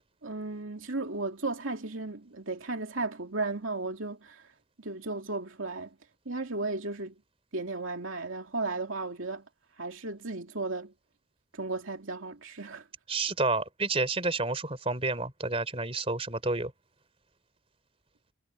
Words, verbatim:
嗯，其实我做菜其实得看着菜谱，不然的话我就就就做不出来。一开始我也就是点点外卖，但后来的话，我觉得还是自己做的中国菜比较好吃。是的，并且现在小红书很方便嘛，大家去那一搜，什么都有。